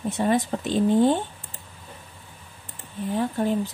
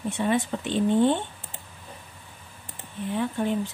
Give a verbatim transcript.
Misalnya seperti ini. Ya, kalian bisa